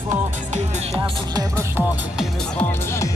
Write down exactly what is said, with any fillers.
Скільки часу вже пройшло, ти не дзвониш.